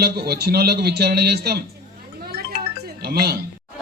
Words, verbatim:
వచ్చిన వాళ్ళకు విచారణ చేస్తాం అమ్మా.